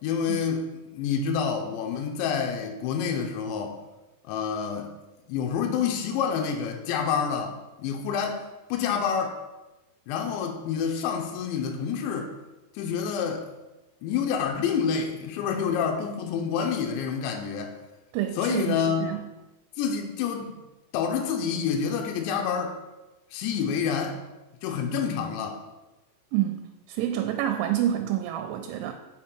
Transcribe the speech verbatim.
因为你知道我们在国内的时候，呃，有时候都习惯了那个加班儿了，你忽然不加班儿，然后你的上司、你的同事就觉得你有点儿另类，是不是有点儿不服从管理的这种感觉？对，所以确实是这呢，样。自己就导致自己也觉得这个加班儿习以为然，就很正常了。嗯，所以整个大环境很重要，我觉得。